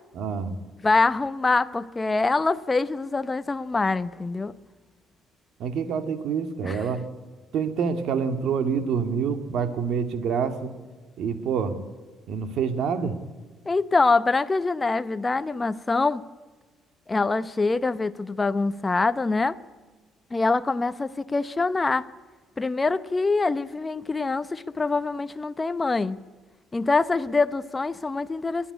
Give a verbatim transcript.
Ah, Vai arrumar, porque ela fez os anões arrumarem, entendeu? mas o que que ela tem com isso, cara? Ela, tu entende que ela entrou ali, dormiu, vai comer de graça e, pô, e não fez nada? Então, a Branca de Neve da animação, ela chega, vê tudo bagunçado, né? E ela começa a se questionar. Primeiro que ali vivem crianças que provavelmente não têm mãe. Então essas deduções são muito interessantes.